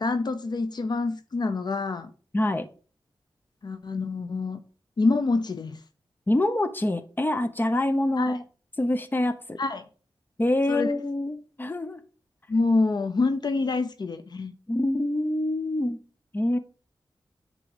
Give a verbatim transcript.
ダントツで一番好きなのが、はい。あの、芋餅です。芋餅、え、あ、じゃがいものはい。潰したやつ。はい。えそれです。ー、もう、本当に大好きで。うーん。えー